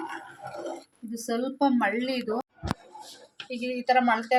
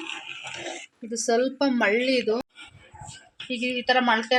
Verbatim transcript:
ಇದು ಸ್ವಲ್ಪ ಮಳ್ಳಿದು. ಈಗ ಈ ತರ ಮಳ್ತೆ